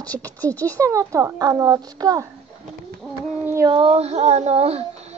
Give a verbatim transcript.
Cítiš sa na to? Áno, Lacko? Jo, áno.